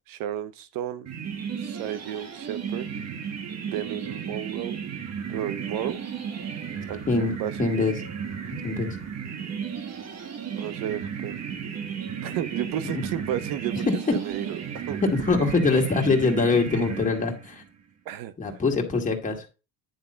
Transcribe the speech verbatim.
Sharon Stone, Sybil Shepherd, Demi Monroe, Rory Moore, and Kim Basinger. Inglés. Inglés. No sé, pues. Yo puse Kim Basinger porque usted me dijo. No, yo lo estaba leyendo al último, pero la, la puse por si acaso.